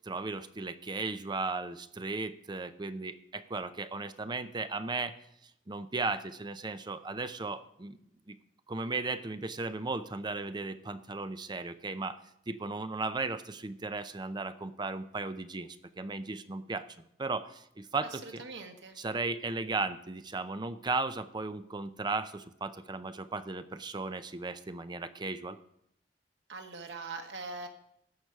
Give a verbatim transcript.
trovi lo stile casual, street, quindi è quello che onestamente a me non piace, cioè nel senso adesso, mhmm, di come mi hai detto mi piacerebbe molto andare a vedere i pantaloni seri, okay, ma tipo non non avrei lo stesso interesse nell'andare a comprare un paio di jeans, perché a me i jeans non piacciono, però il fatto che Assolutamente. sarei elegante, diciamo, non causa poi un contrasto sul fatto che la maggior parte delle persone si veste in maniera casual? Allora, ehm